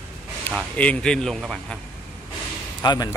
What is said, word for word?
à, yên rin luôn các bạn ha. Thôi mình